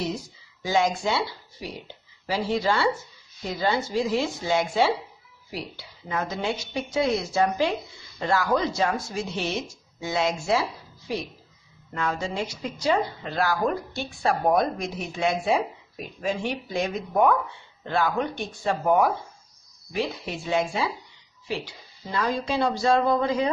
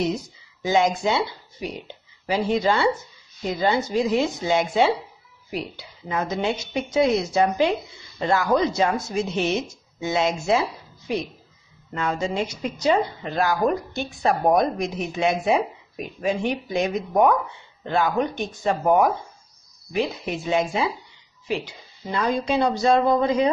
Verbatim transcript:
his legs and feet. When he runs, he runs with his legs and feet. Now the next picture, he is jumping. Rahul jumps with his legs and feet. Now the next picture, Rahul kicks a ball with his legs and feet. When he play with ball, Rahul kicks a ball with his legs and feet. Now you can observe over here.